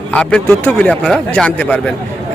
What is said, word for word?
Update তথ্যগুলি আপনারা জানতে পারবেন।